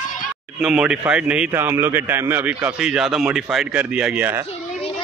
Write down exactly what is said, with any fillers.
इतना मॉडिफाइड नहीं था हम लोग के टाइम में, अभी काफ़ी ज़्यादा मॉडिफाइड कर दिया गया है।